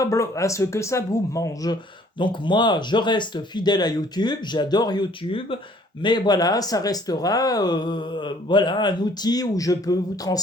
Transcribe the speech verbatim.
à ce que ça vous mange. Donc moi, je reste fidèle à YouTube, j'adore YouTube, mais voilà, ça restera euh, voilà, un outil où je peux vous transmettre